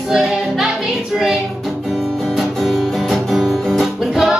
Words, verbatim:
That means ring. When